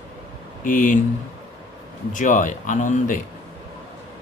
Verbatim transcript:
in joy আনন্দে